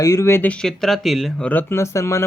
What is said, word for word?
आयुर्वेद क्षेत्रातील रत्न सन्मान